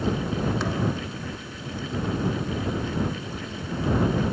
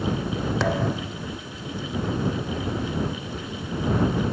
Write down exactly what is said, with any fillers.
(no speech)